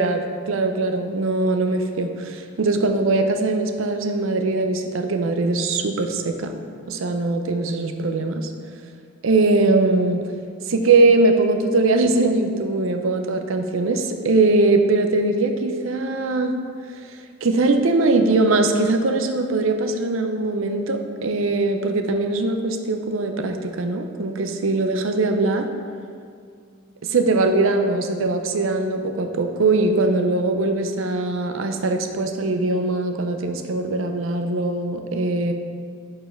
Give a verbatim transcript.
Claro, claro, no, no me fío. Entonces cuando voy a casa de mis padres en Madrid a visitar, que Madrid es súper seca, o sea, no tienes esos problemas. Eh, sí que me pongo tutoriales en YouTube, me pongo a tocar canciones, eh, pero te diría quizá, quizá el tema idiomas, quizá con eso me podría pasar en algún momento, eh, porque también es una cuestión como de práctica, ¿no? Como que si lo dejas de hablar, se te va olvidando, se te va oxidando poco a poco y cuando luego vuelves a, a estar expuesto al idioma, cuando tienes que volver a hablarlo, eh,